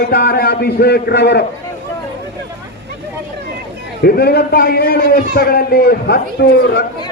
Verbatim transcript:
ಇದ್ದಾರೆ ಅಭಿಷೇಕ್ ರವರು. ಇದರಿಂದ ಏಳು ವರ್ಷಗಳಲ್ಲಿ ಹತ್ತು ರನ್